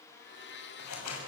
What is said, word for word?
(no speech)